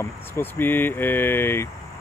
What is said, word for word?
It's supposed to be a